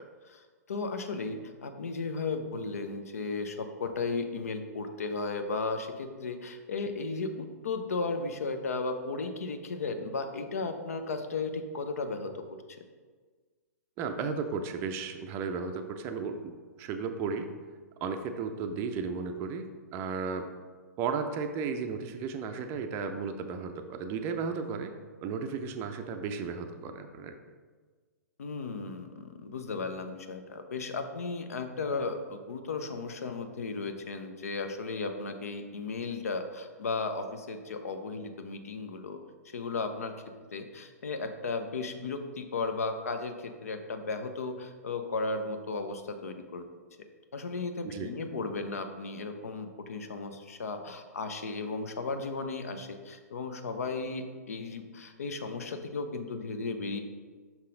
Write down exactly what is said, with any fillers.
তো আসলেই আপনি যেভাবে বললেন যে সবকটাই ইমেল পড়তে হয় বা সেক্ষেত্রে এ এই যে উত্তর দেওয়ার বিষয়টা বা পড়েই কি রেখে দেন বা এটা আপনার কাজটাকে ঠিক কতটা ব্যাহত করছে? না, ব্যাহত করছে। বেশ ভালোই ব্যাহত করছে। আমি উ সেগুলো পড়ি। অনেক ক্ষেত্রে উত্তর দিই যদি মনে করি। আর পড়ার চাইতে এই যে নোটিফিকেশন আসাটা এটা মূলত ব্যাহত করে। দুই টাই ব্যাহত করে। নোটিফিকেশন আসাটা বেশি ব্যাহত করে আমার আরকি। হুম, বুঝতে পারলাম বিষয়টা। বেশ আপনি একটা গুরুতর সমস্যার মধ্যেই রয়েছেন যে আসলেই আপনাকে এই ইমেইলটা বা অফিসের যে অবহেলিত মিটিংগুলো, সেগুলো আপনার ক্ষেত্রে এ একটা বেশ বিরক্তিকর বা কাজের ক্ষেত্রে একটা ব্যাহত ও করার মতো অবস্থা তৈরি করে দিচ্ছে। আসলেই এতে জি। ভেঙে পড়বেন না আপনি। এরকম কঠিন সমস্যা আসে এবং সবার জীবনেই আসে এবং সবাই এই এই সমস্যা থেকেও কিন্তু ধীরে, ধীরে বেরিয়ে